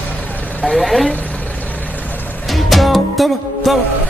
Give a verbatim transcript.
Toma, toma.